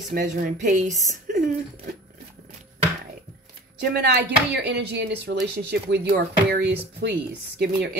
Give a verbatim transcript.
measuring pace. All right. Gemini, give me your energy in this relationship with your Aquarius, please. Give me your